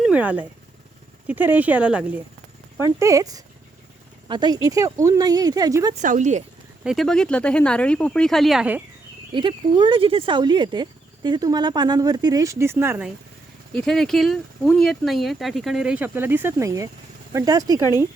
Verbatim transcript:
मिळालं आहे, तिथे रेष यायला लागली आहे. पण तेच आता इथे ऊन नाही आहे, इथे अजिबात सावली आहे. इथे बघितलं तर हे नारळी पोपळी खाली आहे, इथे पूर्ण जिथे सावली येते तिथे तुम्हाला पानांवरती रेष दिसणार नाही. इथे देखील ऊन येत नाही आहे, त्या ठिकाणी रेष आपल्याला दिसत नाही आहे. पण त्याच ठिकाणी